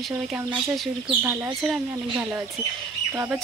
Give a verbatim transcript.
সবাই কেমন আছে? আশা করি খুব ভালো আছে, আমি অনেক ভালো আছি। তো আবার